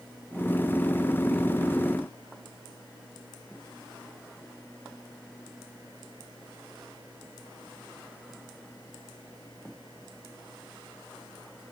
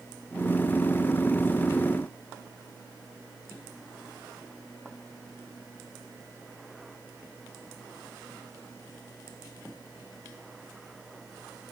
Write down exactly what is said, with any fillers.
(no speech)